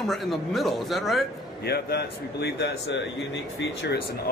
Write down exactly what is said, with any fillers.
camera in the middle, is that right? Yeah, that's, we believe that's a unique feature. It's an